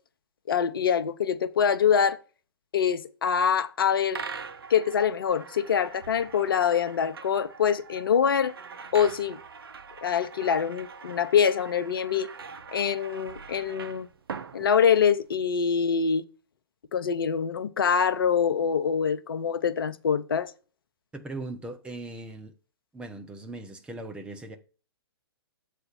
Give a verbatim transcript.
y algo que yo te pueda ayudar es a, a ver qué te sale mejor, si quedarte acá en el poblado y andar con, pues en Uber, o si alquilar un, una pieza, un Airbnb en, en, en Laureles y conseguir un, un carro o, o ver cómo te transportas. Te pregunto, en- bueno, entonces me dices que Laureles sería